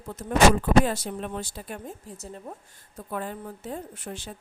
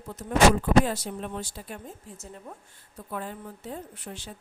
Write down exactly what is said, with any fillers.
প্রথমে ফুলকপি আর শিমলা মরিচটাকে আমি ভেজে নেব। তো কড়াইয়ের মধ্যে সরিষার